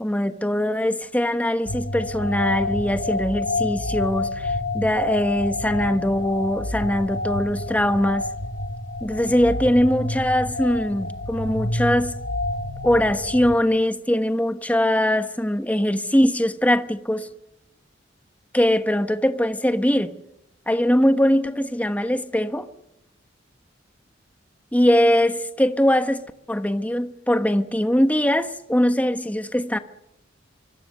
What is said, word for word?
como de todo ese análisis personal y haciendo ejercicios, de- eh, sanando, sanando todos los traumas. Entonces ella tiene muchas, mm, como muchas oraciones, tiene muchos ejercicios prácticos que de pronto te pueden servir. Hay uno muy bonito que se llama el espejo y es que tú haces por veintiún, por veintiún días unos ejercicios que están